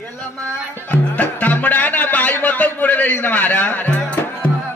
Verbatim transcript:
తమ్ముడా నా బాయి మొత్తం కూడా వేసిన మారా